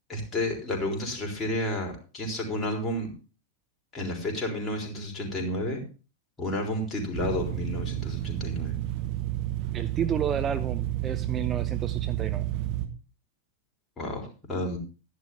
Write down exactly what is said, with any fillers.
Este, la pregunta se refiere a quién sacó un álbum en la fecha mil novecientos ochenta y nueve o un álbum titulado mil novecientos ochenta y nueve. El título del álbum es mil novecientos ochenta y nueve. Wow. Um,